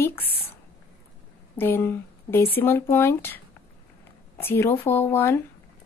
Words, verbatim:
six, then decimal point zero four one